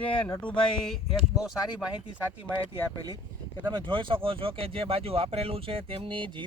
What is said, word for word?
નટુભાઈ એક બહુ સારી માહિતી સાચી માહિતી આપેલી કે તમે જોઈ શકો છો કે જે બાજુ વાપરેલું છે તેમની